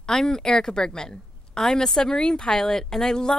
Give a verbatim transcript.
I'm Erica Bergman. I'm a submarine pilot, and I love